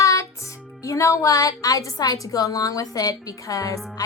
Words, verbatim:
But you know what? I decided to go along with it because I